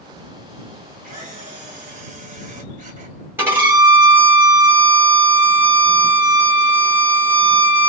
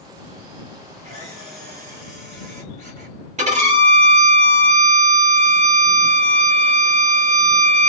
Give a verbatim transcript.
(no speech)